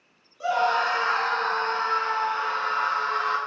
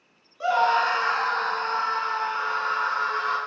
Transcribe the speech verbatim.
(no speech)